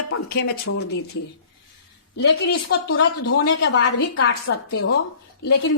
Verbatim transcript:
पंखे में छोड़ दी थी। लेकिन इसको तुरंत धोने के बाद भी काट सकते हो, लेकिन